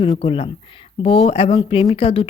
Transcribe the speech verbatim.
শুরু করলাম। বউ এবং প্রেমিকা দুটো